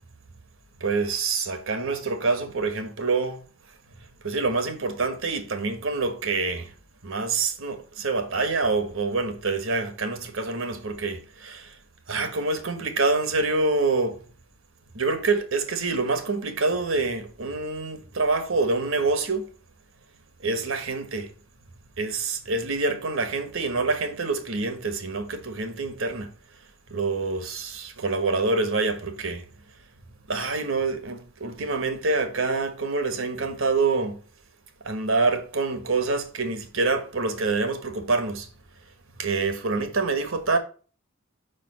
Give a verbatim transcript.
Pues acá en nuestro caso, por ejemplo, pues sí, lo más importante y también con lo que más no, se batalla, o, o bueno, te decía acá en nuestro caso al menos, porque, ah, como es complicado, en serio, yo creo que es que sí, lo más complicado de un trabajo o de un negocio es la gente, es, es lidiar con la gente y no la gente de los clientes, sino que tu gente interna, los colaboradores, vaya, porque, ay, no, últimamente acá como les ha encantado andar con cosas que ni siquiera por las que deberíamos preocuparnos, que fulanita me dijo tal,